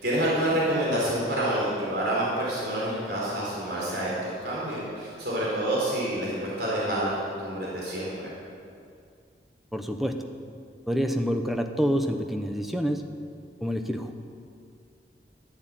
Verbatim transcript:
¿Tienes alguna recomendación para motivar a más personas en casa a sumarse a estos cambios? Sobre todo si les cuesta dejar las costumbres de siempre. Por supuesto, podrías involucrar a todos en pequeñas decisiones, como elegir